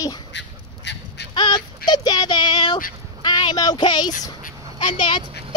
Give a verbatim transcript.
of the devil. I'm okay, and that